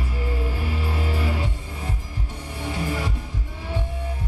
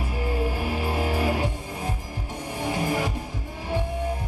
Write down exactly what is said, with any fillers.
(no speech)